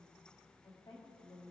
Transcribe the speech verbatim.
Perfect